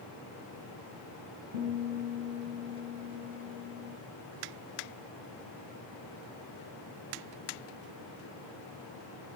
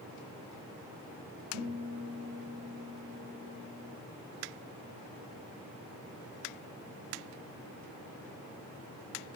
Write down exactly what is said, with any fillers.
(no speech)